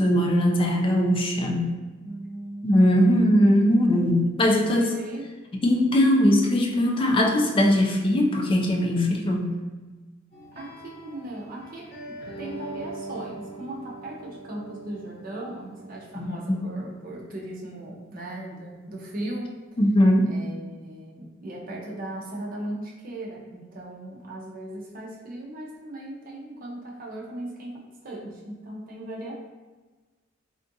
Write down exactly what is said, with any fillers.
Eu moro na Serra Gaúcha. Uhum. Mas eu tô... Então, isso que eu ia te perguntar. A tua cidade é fria? Porque aqui é bem frio. Aqui não, aqui tem variações. Como está perto de Campos do Jordão, uma cidade famosa por, por turismo, né, do, do frio, Uhum. é, e é perto da Serra da Mantiqueira. Então, às vezes faz frio, mas também tem, quando tá calor, também esquenta bastante. Então tem variação.